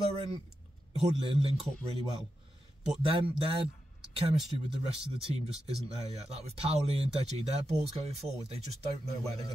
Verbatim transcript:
Whisper and Hudlin link up really well, but them their chemistry with the rest of the team just isn't there yet. Like with Powley and Deji, their balls going forward, they just don't know yeah. where they're going.